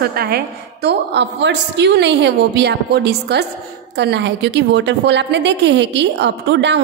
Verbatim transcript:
होता है तो अपवर्ड्स क्यों नहीं है वो भी आपको डिस्कस करना है, क्योंकि वाटरफॉल आपने देखे हैं कि अप टू डाउन